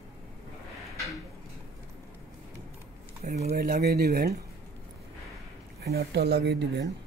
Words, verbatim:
এইভাবে লাগিয়ে দিবেন, নাটটা লাগিয়ে দিবেন।